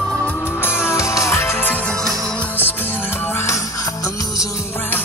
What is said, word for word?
I can see the whole world spinning around, I'm losing ground.